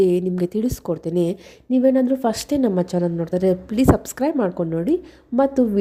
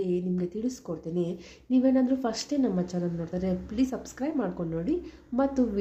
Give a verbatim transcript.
ನಿಮಗೆ ತಿಳಿಸ್ಕೊಡ್ತೇನೆ. ನೀವೇನಾದರೂ ಫಸ್ಟೇ ನಮ್ಮ ಚಾನಲ್ ನೋಡ್ತಾರೆ ಪ್ಲೀಸ್ ಸಬ್ಸ್ಕ್ರೈಬ್ ಮಾಡ್ಕೊಂಡು ನೋಡಿ ಮತ್ತು